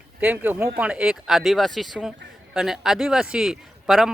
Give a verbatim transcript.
કેમ કે હું પણ એક આદિવાસી છું અને આદિવાસી પરમ